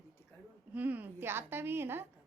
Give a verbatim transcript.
हम्म ते आता बी आहे ना